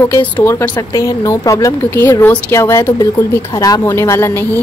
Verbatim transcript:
Okay store कर सकते हैं, नो प्रॉब्लम, क्योंकि ये रोस्ट किया हुआ है तो बिल्कुल भी ख़राब होने वाला नहीं है।